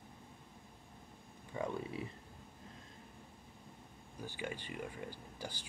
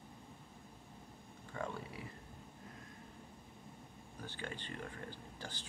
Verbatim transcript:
Probably this guy too, I forget his name, Deathstroke.